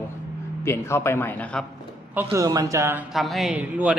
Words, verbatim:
เปลี่ยนเข้าไปใหม่นะครับก็คือมันจะทำให้รั่ว